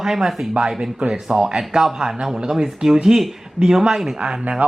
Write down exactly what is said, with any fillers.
ให้มาสี่ใบเป็นเกรดสองแอด เก้าพัน นะครับผมแล้วก็มีสกิลที่ดีมากๆอีกหนึ่งอันนะครับ